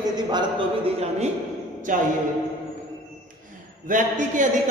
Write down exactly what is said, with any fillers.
खेती भारत को भी दी जानी चाहिए। व्यक्ति के अधिकार